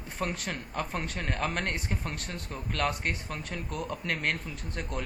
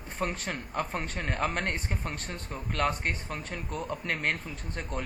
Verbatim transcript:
function अब function है, अब मैंने इसके फंक्शंस को, क्लास के इस फंक्शन को अपने मेन फंक्शन से कॉल